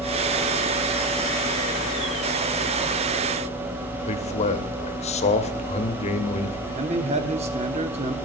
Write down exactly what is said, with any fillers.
They fled, soft, ungainly. And he had his standards, and